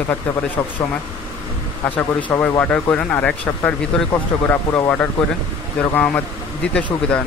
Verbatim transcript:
থাকতে পারে সব সময়। আশা করি সবাই অর্ডার করেন, আর এক সপ্তাহের ভিতরে কষ্ট করে আপুরা অর্ডার করেন, যেরকম আমার দিতে সুবিধা হয়।